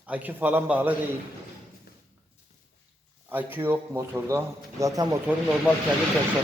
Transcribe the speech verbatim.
I Q falan bağlı değil. I Q yok motorda. Zaten motorun normal kendi